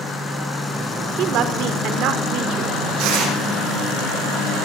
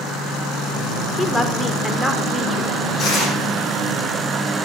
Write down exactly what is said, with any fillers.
He loved me and not we you.